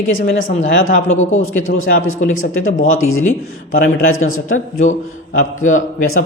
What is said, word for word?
तरीके से मैंने समझाया था आप लोगों को, उसके थ्रू से आप इसको लिख सकते थे बहुत ईजिली। पैरामीटराइज कंस्ट्रक्टर जो आपका वैसा